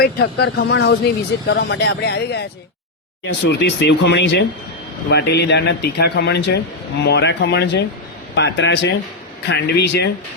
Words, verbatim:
Thakkar khaman હાઉસની visit કરવા માટે આપણે આવી ગયા છે. ત્યાં સુરતી સેવ ખમણી છે, વાટેલી દાળના તીખા ખમણ છે, મોરા ખમણ છે, પાત્રા છે, ખાંડવી છે,